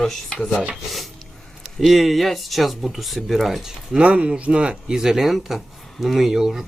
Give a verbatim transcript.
проще сказать. И я сейчас буду собирать. Нам нужна изолента, но мы ее уже